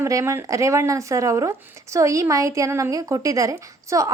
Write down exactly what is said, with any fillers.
ರೇಮಣ್ Revanna sir ಅವರು so ಈ ಮಾಹಿತಿಯನ್ನು ನಮಗೆ ಕೊಟ್ಟಿದ್ದಾರೆ. ಸೊ